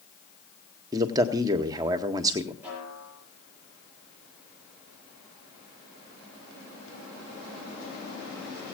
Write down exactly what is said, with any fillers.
He looked up eagerly, however, when Sweetwater...